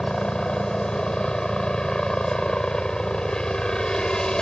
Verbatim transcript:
(no speech)